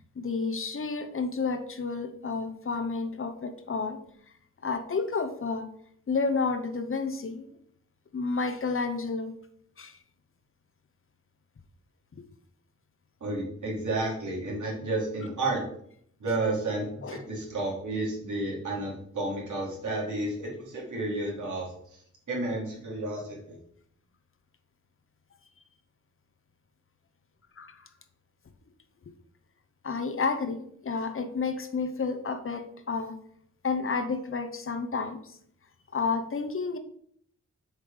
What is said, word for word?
The sheer intellectual uh, ferment of it all. Uh, think of uh, Leonardo da Vinci, Michelangelo. Oh, exactly. And not just in art. The scientific discoveries, the anatomical studies, it was a period of immense curiosity. I agree. Uh, it makes me feel a bit uh, inadequate sometimes. Uh, thinking